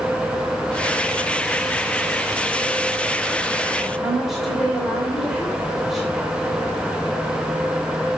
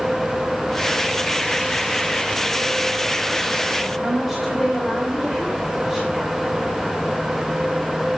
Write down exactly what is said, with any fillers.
How much do they allow you to do? She asked.